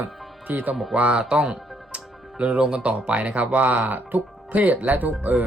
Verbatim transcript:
ที่ต้องบอกว่าต้องรณรงค์กันต่อไปนะครับว่าทุกเพศและทุกเออ